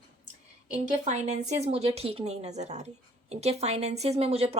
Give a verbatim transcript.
इनके फाइनेंसेस मुझे ठीक नहीं नज़र आ रहे, इनके फाइनेंसेस में मुझे